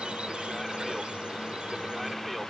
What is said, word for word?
Get the guy in the field. Get the guy in the field.